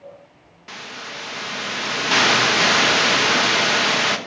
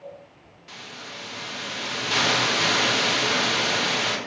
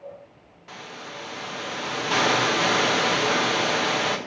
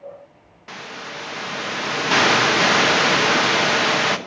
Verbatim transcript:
(no speech)